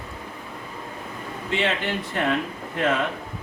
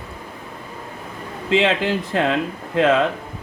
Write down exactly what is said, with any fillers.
Pay attention here.